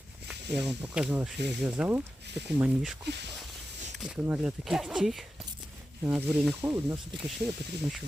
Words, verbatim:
Я вам показувала, що я зв'язала таку маніжку. От вона для таких цих. На дворі не холодно, все-таки шия потрібно, щоб